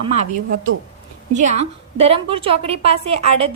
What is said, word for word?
આવ્યું હતું, જ્યાં ધરમપુર ચોકડી પાસે આડત